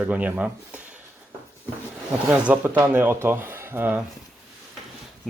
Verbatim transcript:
Tego nie ma. Natomiast zapytany o to,